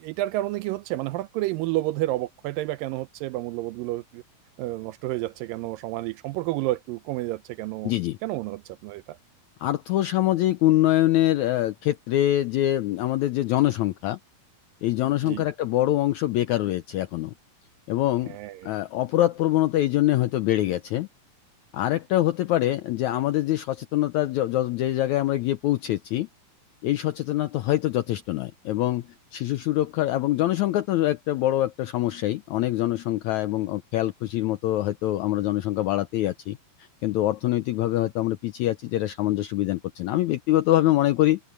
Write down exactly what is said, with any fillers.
এইটার কারণে কি হচ্ছে? মানে হঠাৎ করে এই মূল্যবোধের অবক্ষয়টাই বা কেন হচ্ছে? বা মূল্যবোধগুলো আ নষ্ট হয়ে যাচ্ছে কেন? সামাজিক সম্পর্কগুলো একটু কমে যাচ্ছে কেন? জি, জি। কেন মনে হচ্ছে আপনার এটা? আর্থসামাজিক উন্নয়নের অ্যা ক্ষেত্রে যে আমাদের যে জনসংখ্যা, এই জি। জনসংখ্যার একটা বড় অংশ বেকার রয়েছে এখনো। এবং হ্যাঁ। অ্যা অপরাধ প্রবণতা এইজন্যে হয়তো বেড়ে গেছে। আরেকটা হতে পারে যে আমাদের যে সচেতনতার য য যে জায়গায় আমরা গিয়ে পৌঁছেছি, এই সচেতনতা হয়তো যথেষ্ট নয়। এবং শিশু সুরক্ষার এবং জনসংখ্যা তো একটা বড় একটা সমস্যাই। অনেক জনসংখ্যা এবং অ খেয়াল-খুশির মতো হয়তো আমরা জনসংখ্যা বাড়াতেই আছি। কিন্তু অর্থনৈতিকভাবে হয়তো আমরা পিছিয়ে আছি যেটা সামঞ্জস্য বিধান করছে না। আমি ব্যক্তিগতভাবে মনে করি